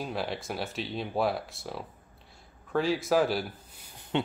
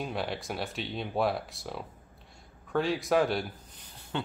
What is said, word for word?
max and F D E in black, so pretty excited.